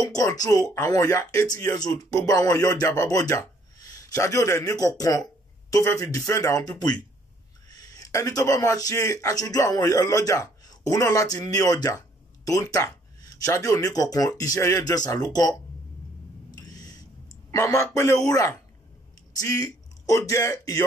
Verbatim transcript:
ń control àwọn ìyá eighty years old gbogbo àwọn ìyá ọjà bàbọ̀jà Ṣadé ò dẹ̀ ní kankan tó fẹ́ fi defend àwọn people yìí ẹni tó bá máa ṣe aṣojú àwọn ìyá ọlọ́jà òun náà láti ní ọjà tó ń tà Ṣadé ò ní kankan iṣẹ́ hairdresser ló kọ́ Màmá Pélé Wúrà tí ó jẹ́ ìyá